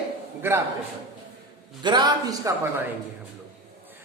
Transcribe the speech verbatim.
Graph paper. Graph इसका बनाएंगे हम लोग।